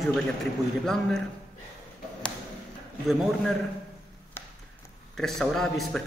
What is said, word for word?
per gli attributi di Plunder, due Mourner, tre Sauravis perché